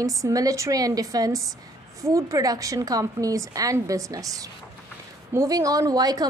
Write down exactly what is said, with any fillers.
military and defense, food production companies, and business. Moving on, why